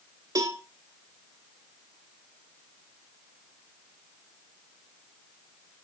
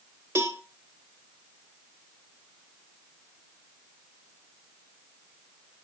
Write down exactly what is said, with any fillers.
(no speech)